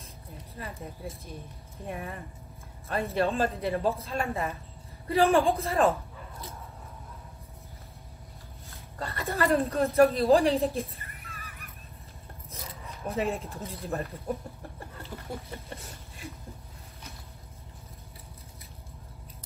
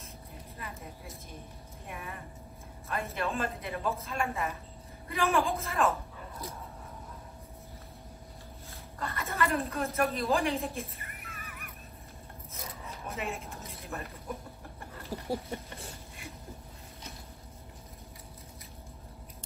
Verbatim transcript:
네, 큰아한테 그랬지. 그냥 아 이제 엄마도 이제는 먹고 살란다. 그래 엄마 먹고 살아. 그 하정하정 그 저기 원영이 새끼 원영이 새끼 돈 주지 말고.